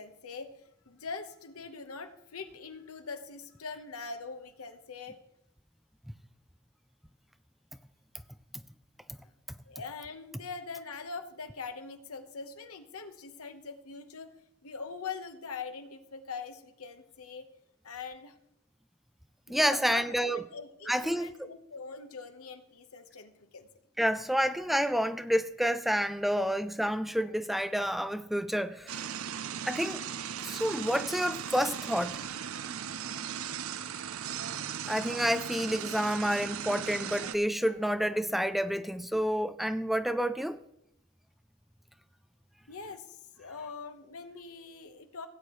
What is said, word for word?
can say, just they do not fit into the system narrow, we can say. And they are the narrow of the academic success. When exams decide the future, we overlook the identifiers, we can say, and Yes, forget and uh, that every I think. student has their own journey and peace and strength, we can say. Yeah, so I think I want to discuss, and uh, exam should decide uh, our future. I think so. What's your first thought? I think I feel exam are important, but they should not uh, decide everything. So, and what about you? Yes, uh, when we talk